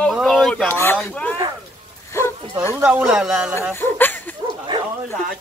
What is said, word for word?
Ôi trời ơi. Tưởng đâu là là là. Trời ơi là